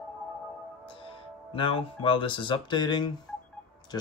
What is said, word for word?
Now, while this is updating,